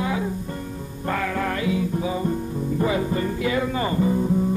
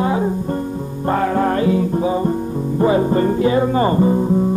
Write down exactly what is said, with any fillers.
paraíso vuelto infierno.